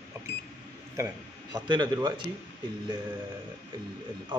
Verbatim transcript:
اوكي تمام. حطينا دلوقتي ال ال